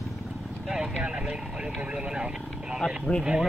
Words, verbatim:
Oke, nanti boleh boleh mana?